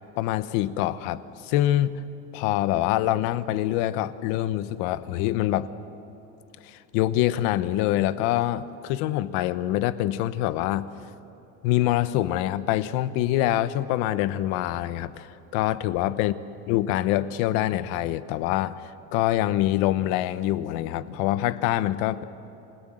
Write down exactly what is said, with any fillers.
ประมาณสี่เกาะครับซึ่งพอแบบว่าเรานั่งไปเรื่อยๆก็เริ่มรู้สึกว่าเฮ้ยมันแบบโยกเยกขนาดนี้เลยแล้วก็คือช่วงผมไปมันไม่ได้เป็นช่วงที่แบบว่ามีมรสุมอะไรครับไปช่วงปีที่แล้วช่วงประมาณเดือนธันวาอะไรเงี้ยครับก็ถือว่าเป็นฤดูกาลที่แบบเที่ยวได้ในไทยแต่ว่าก็ยังมีลมแรงอยู่อะไรเงี้ยครับเพราะว่าภาคใต้มันก็